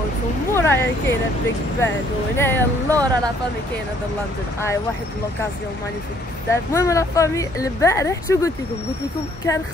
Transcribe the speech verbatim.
مو رايح كاينه بيك باد وهنايا اللورا لا فامي كاينه د لندن. هاي واحد لوكاسيون مانيفيك بزاف. المهم لا فامي البارح شو قلت لكم؟ قلت لكم كان